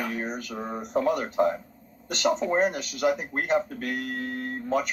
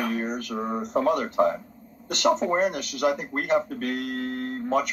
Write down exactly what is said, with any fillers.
years or some other time. The self-awareness is, I think we have to be much